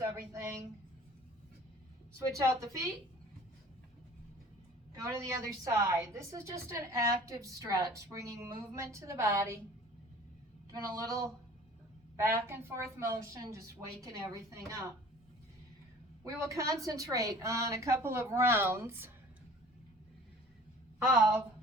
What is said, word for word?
everything. Switch out the feet. Go to the other side. This is just an active stretch, bringing movement to the body. Doing a little back and forth motion, just waking everything up. We will concentrate on a couple of rounds of